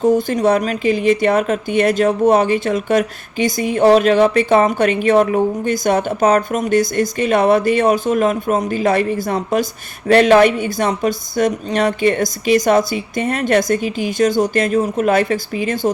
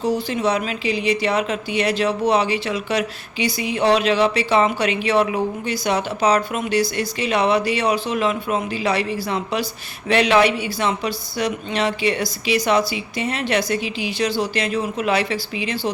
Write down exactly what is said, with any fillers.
को उस इन्वायरमेंट के लिए तैयार करती है जब वो आगे चलकर किसी और जगह पे काम करेंगे और लोगों के साथ। अपार्ट फ्रॉम दिस, इसके अलावा they also learn from the live examples, way live examples के, के साथ सीखते हैं, जैसे कि टीचर्स होते हैं जो उनको लाइफ एक्सपीरियंस